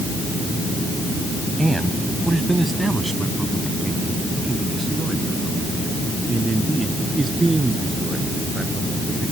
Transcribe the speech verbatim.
and what has been established by public opinion can be destroyed by public opinion, and indeed is being destroyed by public opinion.